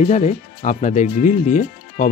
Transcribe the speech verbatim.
জারে আপনাদের গ্রিল দিয়ে